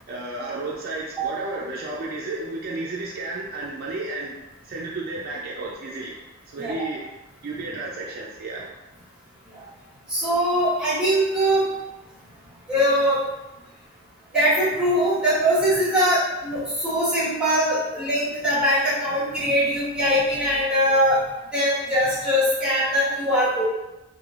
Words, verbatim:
uh, roadsides, whatever the shop it is, we can easily scan and money and send it to their bank accounts easily. It's very yeah. U P I transactions, yeah. yeah. So I think uh, uh, that's a proof. The process is a so simple. Link the bank account, create U P I pin, and uh, then just uh, scan the Q R code.